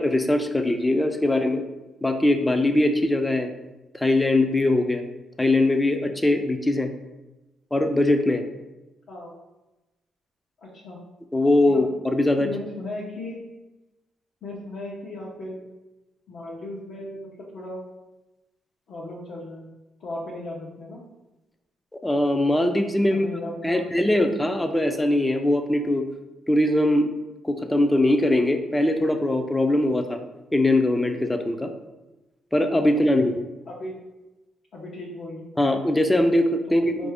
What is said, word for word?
Research कर लीजिएगा इसके बारे में। बाकी एक बाली भी अच्छी जगह है, थाईलैंड भी हो गया, थाईलैंड में भी अच्छे बीचेस हैं और बजट में है हाँ। अच्छा। वो मतलब और भी ज़्यादा मैंने अच्छा। सुना है कि मैंने सुना है कि यहाँ पे मालदीव्स में मतलब थोड़ा प्रॉब्लम चल रहा है, तो वहाँ पे नहीं जा सकते ना। अ, मालदीव्स में अगर मेरा पह, प्लान पहले था, अब ऐसा नहीं है। वो अपनी टू, टूरिज्म को ख़त्म तो नहीं करेंगे। पहले थोड़ा प्रॉब्लम हुआ था इंडियन गवर्नमेंट के साथ उनका, पर अब हाँ, इतना नहीं है। अभी अभी ठीक बोल रहे हो। हाँ, जैसे हम देख सकते तो हैं कि मतलब